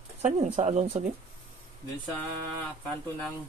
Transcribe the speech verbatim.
Saan yun? Sa Alonso din? Doon sa kanto ng